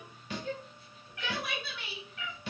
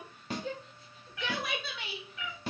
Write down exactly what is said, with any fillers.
Get away from me!